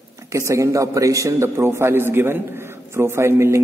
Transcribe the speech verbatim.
Okay, second operation, the profile is given. Profile milling